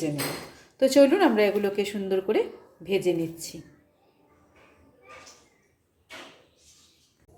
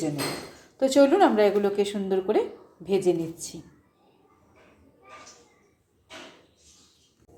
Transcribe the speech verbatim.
জন্য। তো চলুন আমরা এগুলোকে সুন্দর করে ভেজে নিচ্ছি।